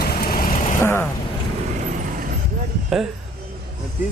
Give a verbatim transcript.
Eh?